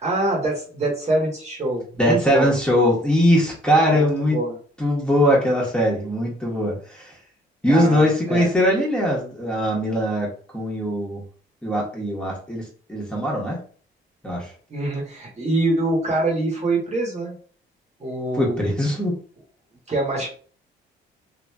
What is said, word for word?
Ah, That, That Seventh Show. Dead Muito Seventh bom. Show. Isso, cara, é Muito muito boa. boa aquela série, muito boa. E os dois Ah, se é. conheceram ali, né? A Mila Kun e o, e o, A- e o As- eles, eles namoram, né? Eu acho. Uhum. E o cara ali foi preso, né? Foi O preso? que é mais